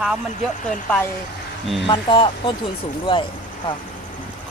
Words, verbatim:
เท้ามันเยอะเกินไปมันก็ต้นทุนสูงด้วยค่ะ